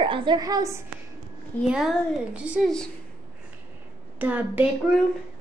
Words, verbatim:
Our other house, yeah, this is the big room.